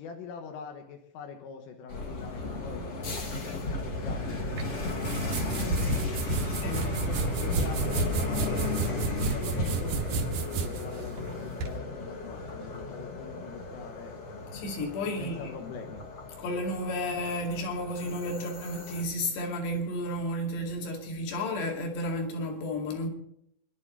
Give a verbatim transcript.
sia di lavorare che fare cose tranquillamente. Sì, sì, poi con le nuove, diciamo così, nuovi aggiornamenti di sistema che includono l'intelligenza artificiale è veramente una bomba, no?